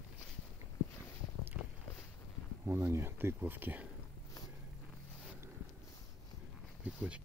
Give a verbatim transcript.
Вон они, тыковки. Тыквочки.